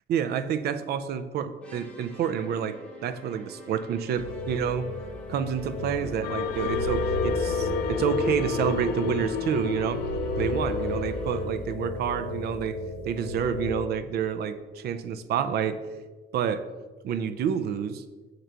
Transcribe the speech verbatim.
Yeah, I think that's also import important where, like, that's where, like, the sportsmanship, you know, comes into play is that, like, you know, it's o it's it's okay to celebrate the winners too, you know? They won, you know, they put like, they work hard, you know, they they deserve, you know, like, their, like, chance in the spotlight, but when you do lose